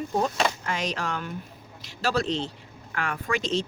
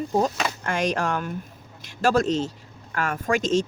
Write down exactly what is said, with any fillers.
po ay um, double A, uh, forty-eight